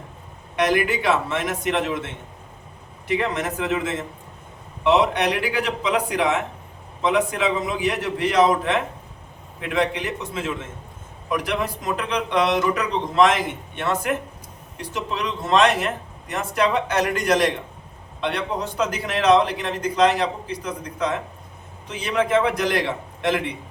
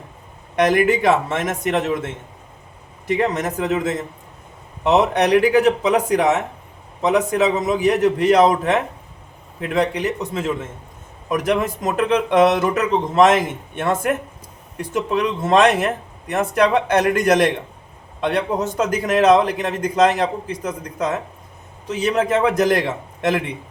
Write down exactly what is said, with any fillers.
LED का minus सिरा जोड़ देंगे, ठीक है, माइनस सिरा जोड़ देंगे। और एलईडी का जो प्लस सिरा है, प्लस सिरा को हम लोग ये जो वी आउट है फीडबैक के लिए उसमें जोड़ देंगे। और जब हम इस मोटर का रोटर को घुमाएंगे, यहाँ से इसको पकड़ के घुमाएंगे तो यहाँ से क्या होगा, एलईडी जलेगा। अभी आपको हो सकता दिख नहीं रहा हो, लेकिन अभी दिखलाएंगे आपको किस तरह से दिखता है। तो ये मेरा क्या होगा, जलेगा एलईडी।